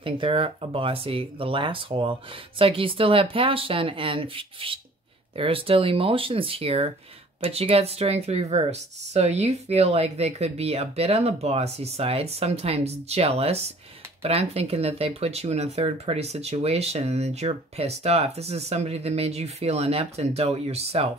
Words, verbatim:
think they're a bossy, the last hole. It's like you still have passion and there are still emotions here, but you got strength reversed. So you feel like they could be a bit on the bossy side, sometimes jealous, but I'm thinking that they put you in a third-party situation and that you're pissed off. This is somebody that made you feel inept and doubt yourself.